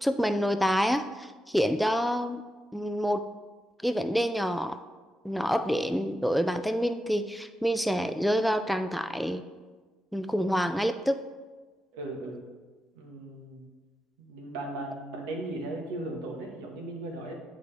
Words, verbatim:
sức mạnh nội tại á, khiến cho một cái vấn đề nhỏ nó ập đến đối với bản thân mình thì mình sẽ rơi vào trạng thái khủng hoảng ngay lập tức. Ừ, ừ. Ừm, mình bạn bạn bạn nên nghĩ theo chiều hướng tốt đấy, giống như mình vừa nói đấy.